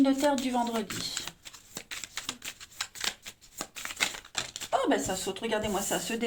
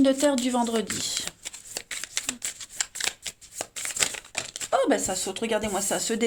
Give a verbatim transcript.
de terre du vendredi. Oh ben ça saute, regardez-moi ça, se